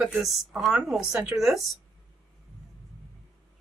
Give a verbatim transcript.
Put this on, we'll center this.